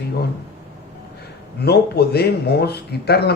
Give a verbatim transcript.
No podemos quitar la